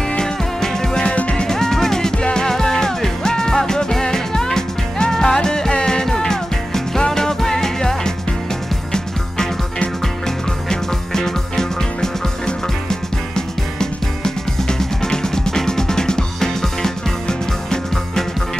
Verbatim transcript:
(no speech)